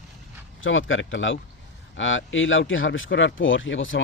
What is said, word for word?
চমৎকার একটা লাউ। আর এই লাউটি হারভেস্ট করার পর এবছর